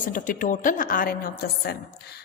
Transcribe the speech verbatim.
of the total R N A of the cell.